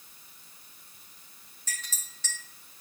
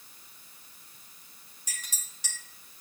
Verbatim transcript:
(no speech)